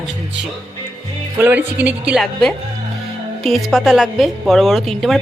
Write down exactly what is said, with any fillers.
শুনছি। ফুলবাড়ি চিকেনে কী কী লাগবে? তেজপাতা লাগবে বড় বড় তিনটে, মানে